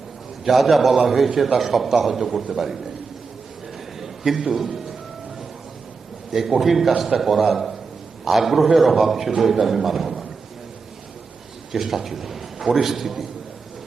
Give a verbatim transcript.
যা যা বলা হয়েছে তার সবটা হয়তো করতে পারি না, কিন্তু এই কঠিন কাজটা করার আগ্রহের অভাব ছিল এটা আমি মানব না। চেষ্টা ছিল, পরিস্থিতি